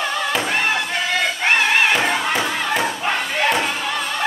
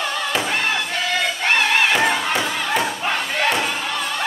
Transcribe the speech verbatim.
(no speech)